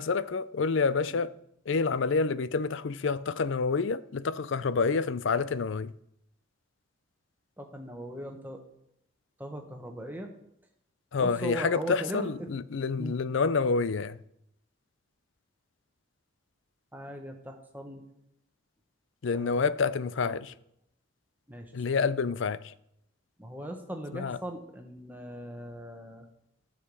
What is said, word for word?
أسألك قول لي يا باشا، ايه العملية اللي بيتم تحويل فيها الطاقة النووية لطاقة كهربائية في المفاعلات النووية؟ الطاقة النووية الطاقة الكهربائية. اه، بص، هي هو حاجة هو بتحصل تقريبا ل- ل- م- للنواة النووية يعني. حاجة بتحصل. للنواة آه بتاعة المفاعل، اللي ماشي. هي قلب المفاعل. ما هو يا اسطى اللي اسمها بيحصل إن آه